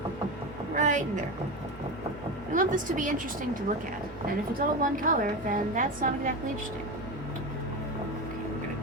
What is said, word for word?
Right there. We want this to be interesting to look at, and if it's all one color, then that's not exactly interesting.